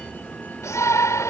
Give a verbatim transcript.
(no speech)